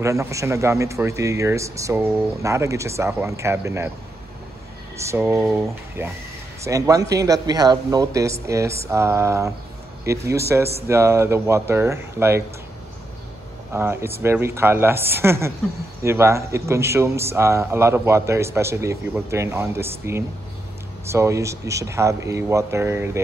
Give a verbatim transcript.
Wala na ko siya nagamit for three years. So, naaragit siya sa ako ang cabinet. So, yeah. So, and one thing that we have noticed is uh, it uses the, the water like uh, it's very kalas. Diba? It consumes uh, a lot of water, especially if you will turn on the steam. So, you, sh you should have a water there.